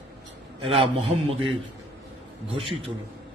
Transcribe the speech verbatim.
এরা মুহাম্মদের ঘোষিত লোক।